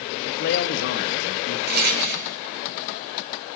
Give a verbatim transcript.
Flail his arms and feet.